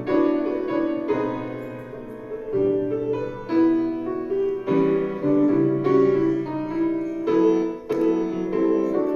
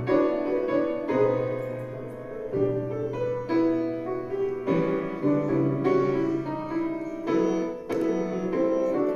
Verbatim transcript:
(no speech)